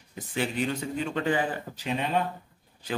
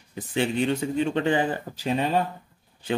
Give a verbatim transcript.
इससे एक जीरो से जीरो कट जाएगा। अब छः नवा